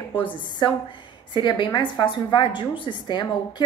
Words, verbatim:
posição, seria bem mais fácil invadir um sistema ou que